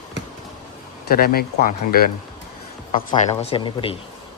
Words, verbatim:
จะได้ไม่ขวางทางเดินปลั๊กไฟเราก็เสียบนี่พอดี